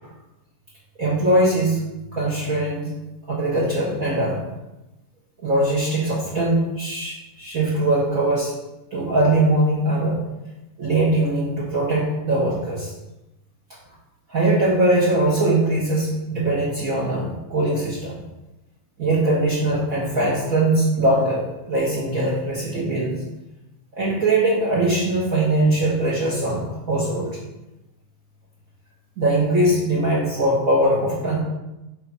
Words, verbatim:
Employees is constrained agriculture and uh, logistics often sh- shift work hours to early morning or uh, late evening to protect the workers. Higher temperature also increases dependency on a cooling system. Air conditioner and fans runs longer, raising electricity bills and creating additional financial pressures on households. The increased demand for power often